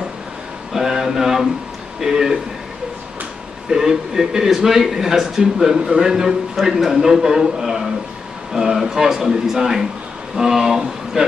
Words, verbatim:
and um, it, it, it, it's very, it has two, a very, no, very noble uh, uh, cause on the design. Uh,